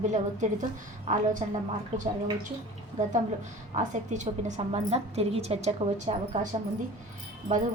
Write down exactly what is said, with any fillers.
వీళ్ళ ఒత్తిడితో ఆలోచనల మార్పులు జరగవచ్చు. గతంలో ఆసక్తి చూపిన సంబంధం తిరిగి చర్చకు వచ్చే అవకాశం ఉంది. బదువు